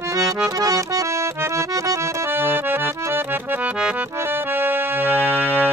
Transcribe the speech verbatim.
(no speech)